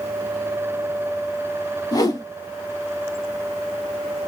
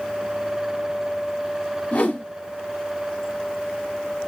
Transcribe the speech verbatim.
(no speech)